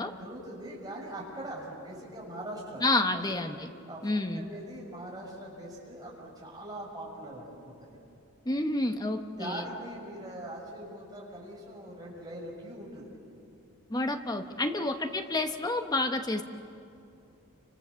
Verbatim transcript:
జరుగుతుంది గానీ అక్కడ బేసిక్‌గా మహారాష్ట్ర. ఆ! అదే. అదే. ఆ ఫుడ్ హ్మ్. అనేది మహారాష్ట్ర బేస్డ్ అక్కడ చాలా పాపులర్ అనమాట. హుహు. ఓకే. దానికి మీరు ఆశ్చర్యపోతారు కనీసం రెండు లైన్‌ల క్యూ ఉంటది. వడపావుకి. అంటే ఒకటే ప్లేస్‌లో బాగా చేస్తారు.